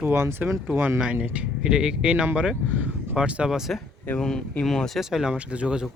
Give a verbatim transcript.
two one seven two one nine eight এটা এই নাম্বারে হোয়াটসঅ্যাপ আছে এবং ইমো আছে, চাইলে আমার সাথে যোগাযোগ